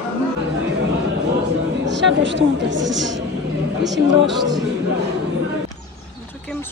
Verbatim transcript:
Siadło sztuntas. Isim dost.